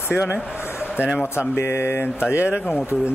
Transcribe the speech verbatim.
Tenemos también talleres, como tú bien